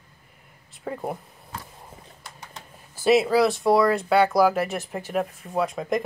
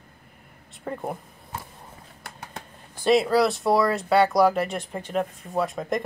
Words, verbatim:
It's pretty cool. Saint Rose four is backlogged. I just picked it up if you've watched my pickup.